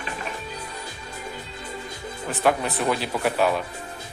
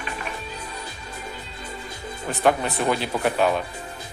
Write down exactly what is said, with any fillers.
Ось так ми сьогодні покатали.